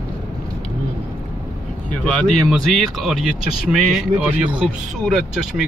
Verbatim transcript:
ये वादी मज़ीक़ और ये चश्मे और ये खूबसूरत चश्मे